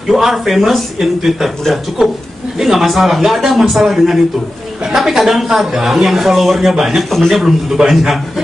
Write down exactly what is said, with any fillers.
You are famous in Twitter, udah cukup. Ini nggak masalah, nggak ada masalah dengan itu. Tapi kadang-kadang yang followernya banyak, temennya belum tentu banyak.